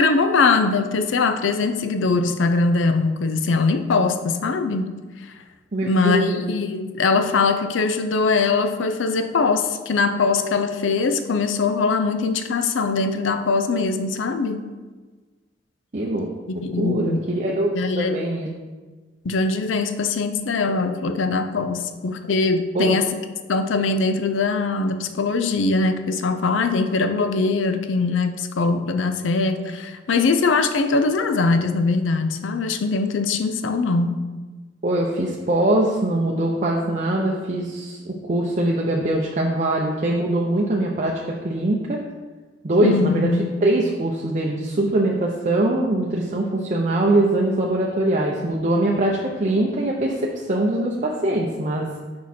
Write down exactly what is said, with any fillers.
bombada, deve ter, sei lá, trezentos seguidores no Instagram dela, uma coisa assim, ela nem posta, sabe? Meu Mas Deus. ela fala que o que ajudou ela foi fazer pós, que na pós que ela fez começou a rolar muita indicação dentro da pós mesmo, sabe? Que loucura, eu queria eu E aí, também. de onde vem os pacientes dela? Ela falou que é da pós, porque tem essa Pô, questão também dentro da, da psicologia, né? Que o pessoal fala, ah, tem que virar blogueiro, quem não é psicólogo para dar certo. Mas isso eu acho que é em todas as áreas, na verdade, sabe? Acho que não tem muita distinção, não. pô, eu fiz pós, não mudou quase nada, fiz o curso ali do Gabriel de Carvalho, que aí mudou muito a minha prática clínica. Dois, na verdade, Uhum. três cursos dele de suplementação, nutrição funcional e exames laboratoriais. Mudou a minha prática clínica e a percepção dos meus pacientes, mas